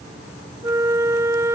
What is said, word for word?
(no speech)